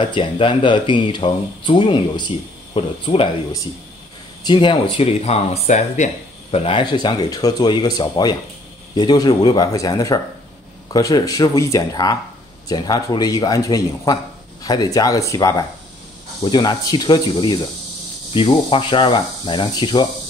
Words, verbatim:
简单的定义成租用游戏或者租来的游戏。今天我去了一趟 四 S 店，本来是想给车做一个小保养，也就是五六百块钱的事儿。可是师傅一检查，检查出了一个安全隐患，还得加个七八百。我就拿汽车举个例子，比如花十二万买辆汽车，